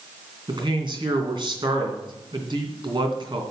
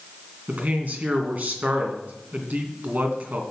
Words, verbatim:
The panes here were scarlet, a deep blood color.